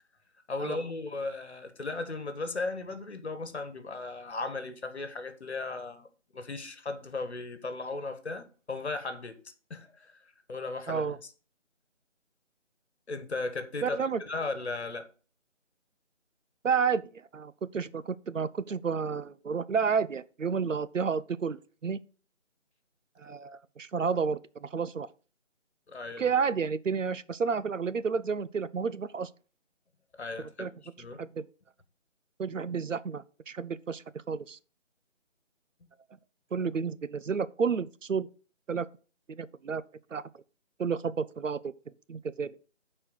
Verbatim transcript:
أو لو آه. طلعت من المدرسة يعني بدري، اللي هو مثلًا بيبقى عملي مش عارف إيه، الحاجات اللي هي ما فيش حد فبيطلعونا وبتاع، أقوم رايح على البيت أقول أروح أنام آه. بس. أنت كتّيت لا قبل لا ما كده والّا لأ؟ لا عادي، أنا ما كنتش ب كنت ما كنتش ب باروح، لا عادي يعني، اليوم اللي هاقضيه هاقضيه كله فاهمني؟ آآ مش فرهدة برضه، أنا خلاص رُحت. أوكي أيوه، عادي يعني الدنيا ماشية، بس أنا في الأغلبية الوقت زي ما قُلت لك ما كنتش باروح أصلًا. زي أيوه ما قُلت لك ما تحبش كنتش تروح؟ باحب ال ما كنتش باحب الزحمة، ما كنتش باحب الفُسحة دي خالص. كله بينز بينزّل لك كل الفصول، قُلت لك الدنيا كلها في حتة واحدة، كله يخبط في بعضه والكانتين كذلك.